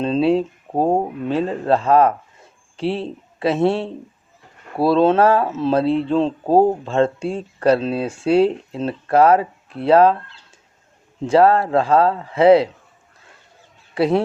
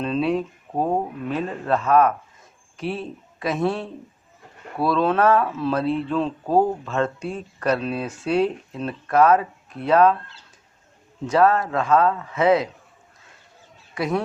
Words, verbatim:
सुनने को मिल रहा कि कहीं कोरोना मरीजों को भर्ती करने से इनकार किया जा रहा है। कहीं